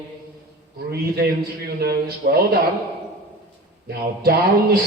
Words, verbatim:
Breathe in through your nose. Well done. Now down the